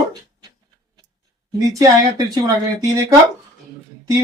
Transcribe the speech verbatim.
नीचे आएगा तिरछी गुणा करेंगे, तीन एकम